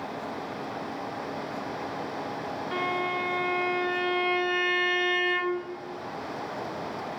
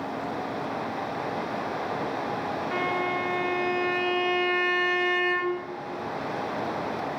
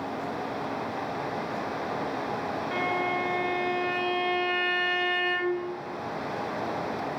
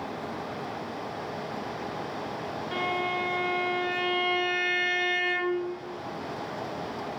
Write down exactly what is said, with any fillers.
(no speech)